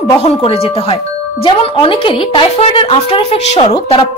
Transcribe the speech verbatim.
বহন করে যেতে হয়। যেমন অনেকেরই টাইফয়েডের আফটার এফেক্ট স্বরূপ তারা